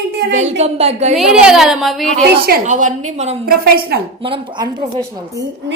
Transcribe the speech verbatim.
Welcome back. Video కాదు మా video, అవన్నీ మనం ప్రొఫెషనల్, మనం అన్ప్రొఫెషనల్.